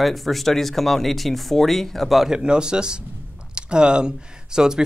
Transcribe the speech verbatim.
Right, first studies come out in eighteen forty about hypnosis. Um, so it's